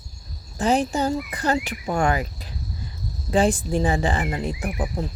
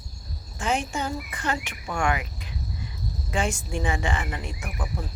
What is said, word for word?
Titan Country Park. Guys, dinadaanan ito papunta